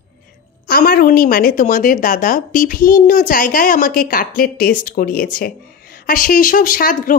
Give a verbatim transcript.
আমার উনি মানে তোমাদের দাদা বিভিন্ন জায়গায় আমাকে কাটলেট টেস্ট করিয়েছে, আর সেই সব স্বাদ গ্রহণ